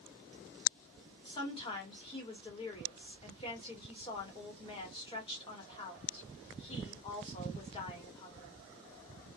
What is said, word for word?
Sometimes he was delirious and fancied he saw an old man stretched on a pallet. He also was dying of hunger.